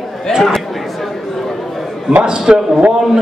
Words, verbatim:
Master one